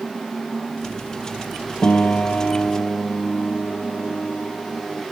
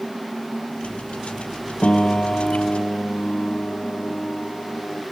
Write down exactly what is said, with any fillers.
(no speech)